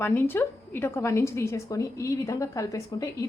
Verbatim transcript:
one inch ఇటు ఒక one inch తీసేసుకొని ఈ విధంగా కలిపేసుకుంటే